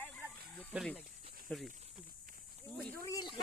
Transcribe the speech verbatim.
Duri. Duri. Duri.